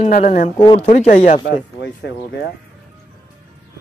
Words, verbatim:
हमको और थोड़ी चाहिए आपसे, वैसे हो गया।